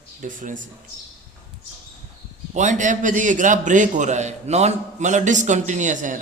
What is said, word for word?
Difference. Point F पे देखिए graph break हो रहा है, नॉन मतलब डिसकंटिन्यूअस है,